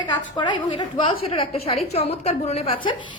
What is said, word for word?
কাজ করা এবং এটা ডুয়াল শেডের একটা শাড়ি, চমৎকার বুননে পাচ্ছেন।